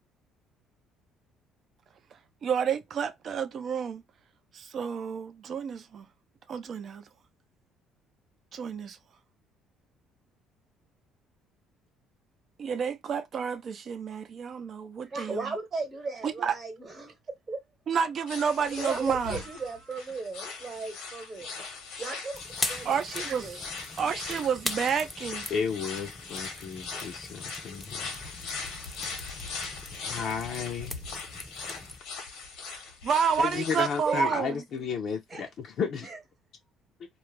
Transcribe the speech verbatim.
Yo, they clapped the other room. So join this one. Don't join the other one. Join this one. Yeah, they clapped our other shit, Maddie. I don't know what they do. Why would they do that? We, like, I'm not giving nobody no mind. Do that for real. Like, for real. Our shit was, our shit was backing. It was fucking Hi. Wow, why did you clap for I just did the image.